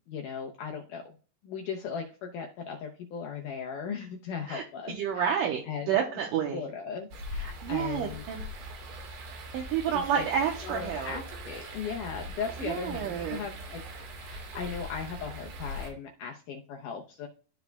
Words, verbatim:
You know, I don't know. We just, like, forget that other people are there to help us You're right, and definitely. support us, Yes, and and and people don't just, like like, to ask for we're help. asking Yeah, that's the other thing. People Yes. have, like I know I have a hard time asking for help, so